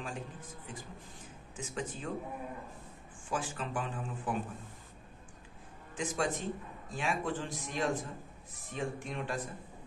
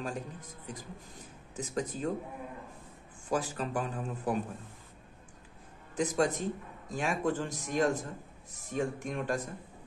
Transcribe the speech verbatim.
मा लेख्ने सफिक्समा त्यसपछि यो फर्स्ट कम्पाउन्ड हाम्रो फर्म भयो त्यसपछि यहाँको जुन Cl छ Cl तीनवटा छ